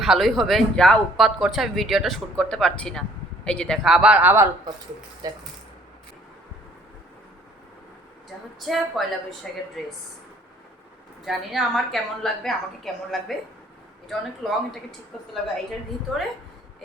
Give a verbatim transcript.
ভালোই হবে। যা উৎপাত করছে আমি ভিডিওটা শ্যুট করতে পারছি না। এই যে দেখো আবার আবার উৎপাত শুরু। দেখো এটা হচ্ছে পয়লা বৈশাখের ড্রেস। জানি না আমার কেমন লাগবে, আমাকে কেমন লাগবে। এটা অনেক লং, এটাকে ঠিক করতে লাগবে। এইটার ভিতরে